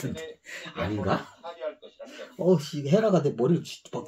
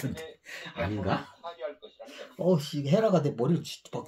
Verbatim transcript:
같은데 아닌가? 어, 씨, 헤라가 내 머리를